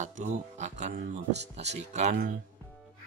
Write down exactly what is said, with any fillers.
Satu akan mempresentasikan